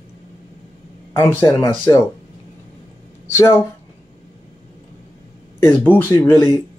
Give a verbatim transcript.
I'm saying to myself, self, is Boosie really